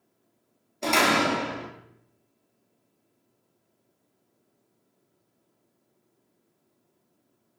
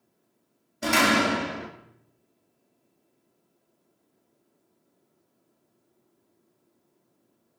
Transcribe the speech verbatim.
(no speech)